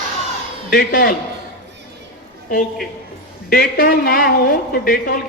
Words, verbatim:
Dettol, okay, Dettol ना हो तो डेटॉल